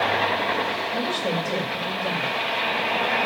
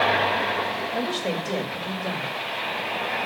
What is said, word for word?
I wish they did.